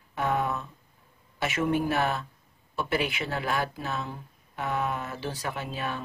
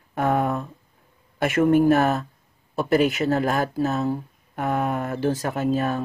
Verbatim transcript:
uh, assuming na operational lahat ng uh, dun sa kanyang